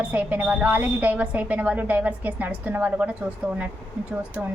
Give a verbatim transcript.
అయిపోయిన వాళ్ళు, already divorce అయిపోయిన వాళ్ళు, డైవర్స్ కేసు నడుస్తున్న వాళ్ళు కూడా చూస్తూ ఉన్న చూస్తూ